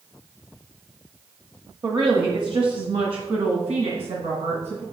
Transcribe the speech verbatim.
But really, it's just as much good old Phoenix, said Robert,